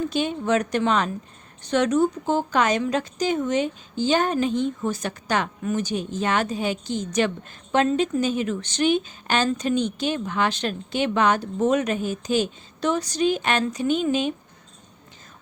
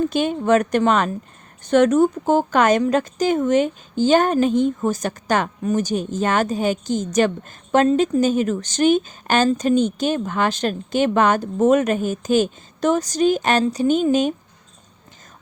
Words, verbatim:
के वर्तमान स्वरूप को कायम रखते हुए यह नहीं हो सकता। मुझे याद है कि जब पंडित नेहरू श्री एंथनी के भाषण के बाद बोल रहे थे तो श्री एंथनी ने